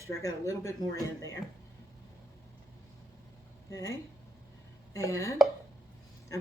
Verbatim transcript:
I got a little bit more in there. Okay, and